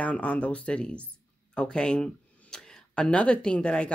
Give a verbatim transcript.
down on those cities. Okay. Another thing that I got